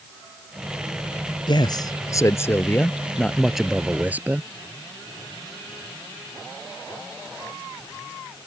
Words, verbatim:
Yes, said Sylvia, not much above a whisper.